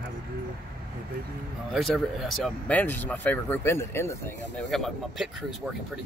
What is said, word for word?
How they do what they do? Uh, there's every. I see, uh, managers is my favorite group in the in the thing. I mean, we got my, my pit crews working pretty